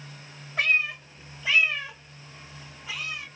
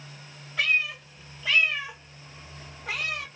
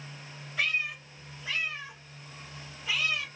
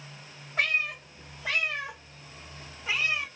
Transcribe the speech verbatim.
(no speech)